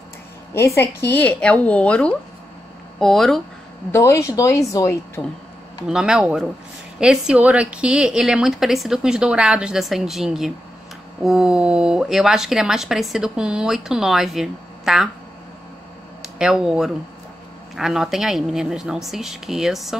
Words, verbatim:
Esse aqui é o Ouro, Ouro dois dois oito. O nome é Ouro. Esse ouro aqui, ele é muito parecido com os dourados da Sanding. O, eu acho que ele é mais parecido com um oito nove, tá? É o Ouro. Anotem aí, meninas, não se esqueçam.